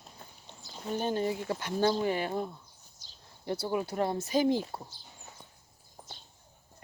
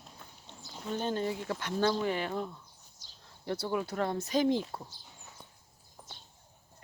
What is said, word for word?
원래는 여기가 밤나무예요. 이쪽으로 돌아가면 샘이 있고.